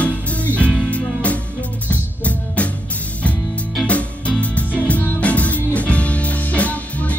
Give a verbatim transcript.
(no speech)